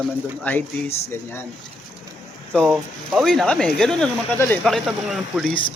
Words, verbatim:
Nandun I Ds, ganyan. So, pauwi na kami. Ganoon na naman kadali. Pakita mo nga ng police.